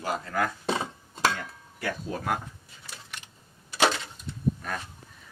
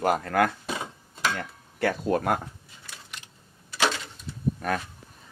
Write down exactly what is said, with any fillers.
ว่าเห็นไหมเนี่ยแกะขวดมานะ